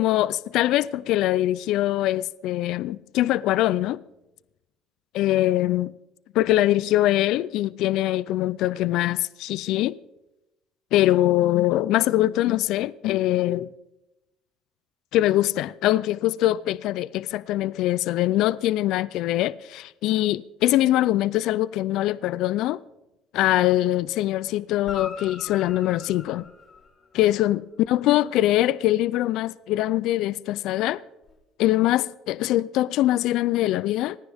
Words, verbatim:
Como, tal vez porque la dirigió, este, ¿quién fue? Cuarón, ¿no? Eh, porque la dirigió él y tiene ahí como un toque más jiji, pero más adulto, no sé, eh, que me gusta, aunque justo peca de exactamente eso, de no tiene nada que ver. Y ese mismo argumento es algo que no le perdono al señorcito que hizo la número cinco, que es un, no puedo creer que el libro más grande de esta saga, el más, o sea, el tocho más grande de la vida,